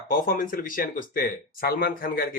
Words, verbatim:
performance విషయానికి వస్తే సల్మాన్ ఖాన్ గారికి